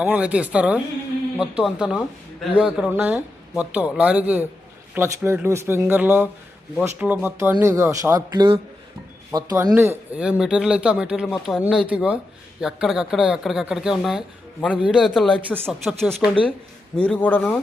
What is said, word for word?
Amount అయితే ఇస్తారు మొత్తం అంతాను. ఇవే ఇక్కడ ఉన్నాయి మొత్తం లారీకి క్లచ్ ప్లేట్లు, స్ప్రింగర్లు, బూస్టర్లు మొత్తం అన్నీ ఇగో షాఫ్ట్లు మొత్తం అన్నీ ఏ మెటీరియల్ అయితే ఆ మెటీరియల్ మొత్తం అన్నీ అయితే ఇగో ఎక్కడికక్కడ ఎక్కడికక్కడికే ఉన్నాయి. మన వీడియో అయితే లైక్ చేసి సబ్స్క్రైబ్ చేసుకోండి మీరు కూడాను.